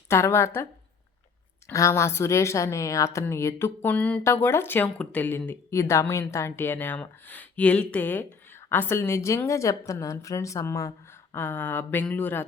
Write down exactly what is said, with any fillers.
తర్వాత ఆమె సురేష్ అనే అతన్ని ఎత్తుక్కుంటా కూడా చేమకుర్తి వెళ్ళింది, ఈ దమయంతి అనే ఆమె. వెళ్తే అసలు నిజంగా చెప్తున్నాను ఫ్రెండ్స్, అమ్మ బెంగళూరు